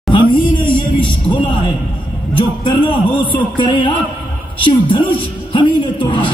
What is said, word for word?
हम ही ने ये विष खोला है, जो करना हो सो करें आप, शिव धनुष हम ही ने तोड़ा।